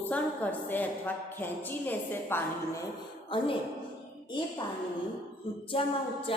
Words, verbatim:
શોષણ કરશે અથવા ખેંચી લેશે પાણીને અને એ પાણીની ઊંચામાં ઊંચા